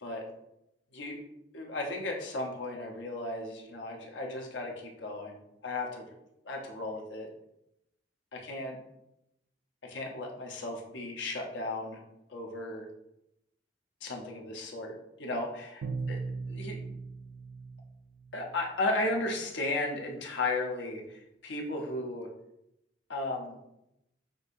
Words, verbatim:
But you I think at some point I realized, you know, I j I just gotta keep going. I have to I have to roll with it. I can't I can't let myself be shut down over something of this sort, you know? Eh, he uh, I I understand entirely people who, um